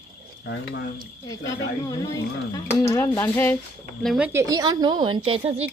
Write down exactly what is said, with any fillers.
mà ừ, nó đánh thế nên mới chơi ít ăn nữa chơi sao chứ